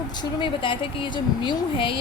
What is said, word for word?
शुरू में बताया था कि ये जो म्यू है